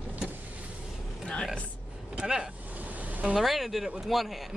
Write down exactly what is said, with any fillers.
Nice. I know. And Lorena did it with one hand.